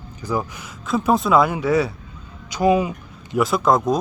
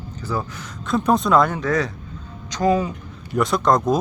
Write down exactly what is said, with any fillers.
그래서 큰 평수는 아닌데 총 여섯 가구